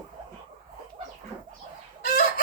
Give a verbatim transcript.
(no speech)